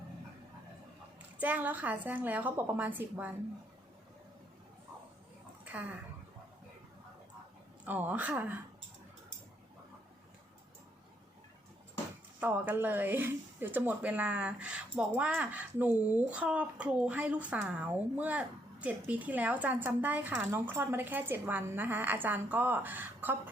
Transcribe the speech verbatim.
แจ้งแล้วค่ะแจ้งแล้วเขาบอกประมาณสิบวันค่ะอ๋อค่ะต่อกันเลยเดี๋ยวจะหมดเวลาบอกว่าหนูครอบครูให้ลูกสาวเมื่อเจ็ดปีที่แล้วอาจารย์จำได้ค่ะน้องคลอดมาได้แค่เจ็ดวันนะคะอาจารย์ก็ครอบ